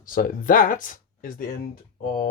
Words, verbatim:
So that is the end of